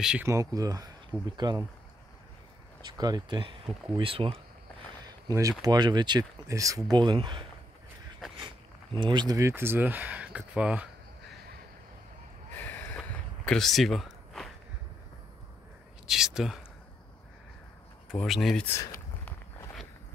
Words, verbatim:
Реших малко да пообикарам чукарите около Исла, понеже плажа вече е свободен. Може да видите за каква красива и чиста плажна ивица.